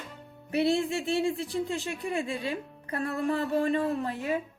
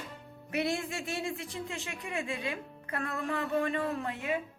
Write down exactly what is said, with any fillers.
Beni izlediğiniz için teşekkür ederim. Kanalıma abone olmayı,